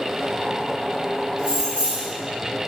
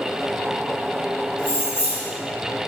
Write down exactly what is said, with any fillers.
(no speech)